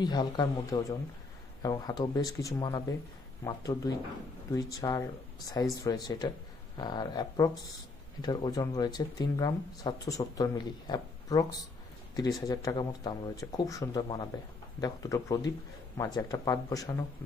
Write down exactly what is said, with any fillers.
হালকার মধ্যে ওজন এবং হাতেও বেশ কিছু মানাবে। মাত্র দুই দুই চার সাইজ রয়েছে এটা। আর অ্যাপ্রক্স এটার ওজন রয়েছে তিন গ্রাম সাতশো সত্তর মিলি, অ্যাপ্রক্স তিরিশ হাজার টাকা মতো দাম রয়েছে। খুব সুন্দর মানাবে। দেখো দুটো প্রদীপ, মাঝে একটা পাত বসানো।